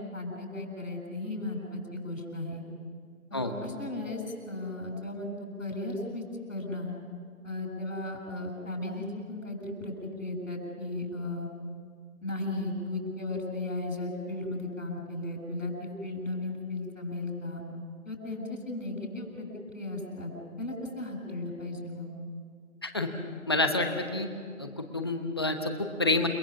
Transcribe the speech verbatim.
भांडण काय करायचे ही महत्त्वाची गोष्ट आहे. अ, हो. अशा वेळेस अ, जेव्हा म्हणतो करियर स्विच करणं अ, तेव्हा अ, फॅमिलीची पण काहीतरी प्रतिक्रिया येतात, की अ, "नाही, तू इतके वर्ष या ह्याच्यात फील्डमध्ये काम केलंय, तुला ती फील्ड नवीन फील्ड जमेल का?" किंवा त्यांच्या जे निगेटिव्ह प्रतिक्रिया असतात, त्याला कसं हाताळलं पाहिजे मग? मला असं वाटतं, की अ, कुटुंबाचं खूप प्रेम